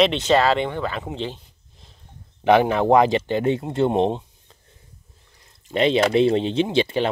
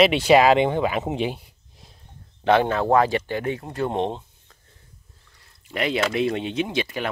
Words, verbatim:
Đi xa đi mấy bạn cũng vậy. Đợi nào qua dịch rồi đi cũng chưa muộn. Để giờ đi mà dính dịch cái là